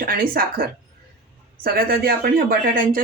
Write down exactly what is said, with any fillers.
आणि साखर. सगळ्यात आधी आपण ह्या बटाट्यांच्या